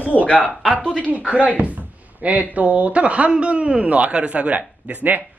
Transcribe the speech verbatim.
方が圧倒的に暗いです。えっと、多分半分の明るさぐらいですね。